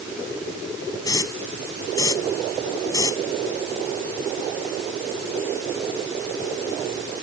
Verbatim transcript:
(no speech)